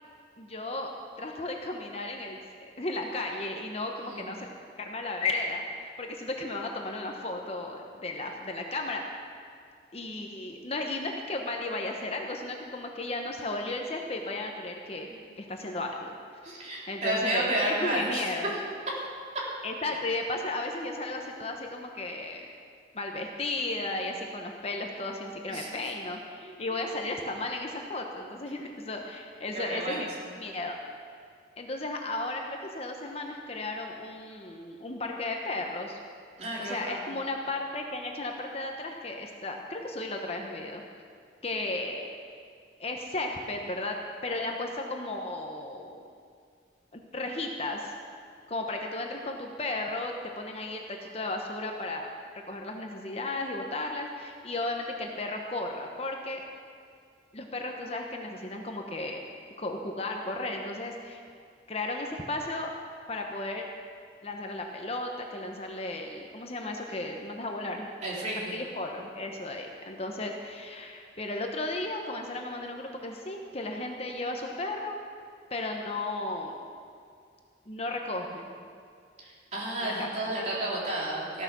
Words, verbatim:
yo trato de caminar en el, en la calle y no como que no acercarme a la vereda, porque siento que me van a tomar una foto de la, de la cámara. Y no, y no es que Vali vaya a hacer algo, sino que como que ella no se olió el césped y vayan a creer que está haciendo algo. Entonces, me da miedo. Exacto, y de paso a veces yo salgo así toda así como que mal vestida y así con los pelos todos sin siquiera me peino. Y voy a salir hasta mal en esa foto. Entonces eso, eso, ese es mi miedo. Entonces ahora creo que hace dos semanas crearon un, un parque de perros. Ah, o sea, claro. Es como una parte que han hecho en la parte de atrás que está, creo que subí la otra vez el video, que es césped, ¿verdad? Pero le han puesto como rejitas, como para que tú entres con tu perro, te ponen ahí el tachito de basura para recoger las necesidades y botarlas, y obviamente que el perro corra, porque los perros tú sabes que necesitan como que jugar, correr, entonces crearon ese espacio para poder lanzarle la pelota, que lanzarle, el, ¿cómo se llama eso que mandas a volar? El frisbee. Eso de ahí. Entonces, pero el otro día comenzaron a mandar un grupo que sí, que la gente lleva a su perro, pero no, no recoge. Ah, dejan toda la caca botada.